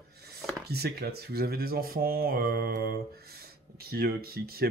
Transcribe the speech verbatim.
qui s'éclatent. Si vous avez des enfants euh, qui, euh, qui, qui aiment